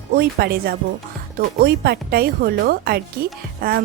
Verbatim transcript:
ওই পারে যাব। তো ওই পারটাই হলো আর কি